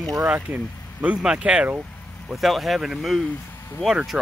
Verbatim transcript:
where I can move my cattle without having to move the water trough.